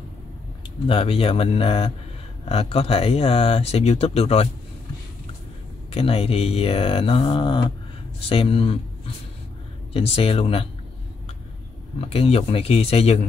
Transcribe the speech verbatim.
Rồi bây giờ mình à, à, có thể à, xem YouTube được rồi. Cái này thì à, nó xem trên xe luôn nè. Mà cái ứng dụng này khi xe dừng